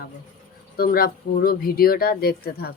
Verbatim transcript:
তোমরা পুরো ভিডিওটা দেখতে থাকো।